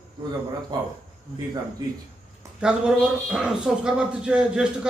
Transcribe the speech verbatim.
तुळजापुरात व्हावं हीच आमची इच्छा. त्याचबरोबर संस्कार भारतीचे ज्येष्ठ